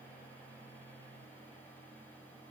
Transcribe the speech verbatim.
(no speech)